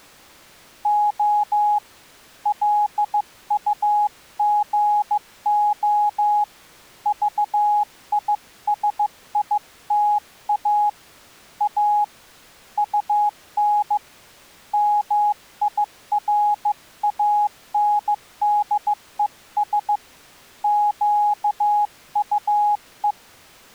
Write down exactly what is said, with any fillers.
(no speech)